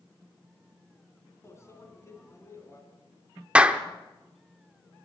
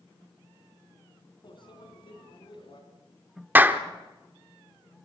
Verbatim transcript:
(no speech)